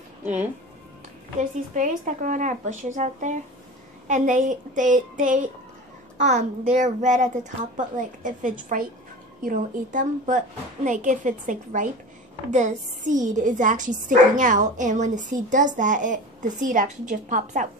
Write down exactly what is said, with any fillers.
Mm. There's these berries that grow in our bushes out there, and they they they um they're red at the top, but like if it's ripe, you don't eat them. But like if it's like ripe, the seed is actually sticking out, and when the seed does that, it the seed actually just pops out.